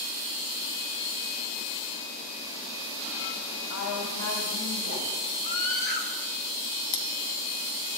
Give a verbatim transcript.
I'll have you.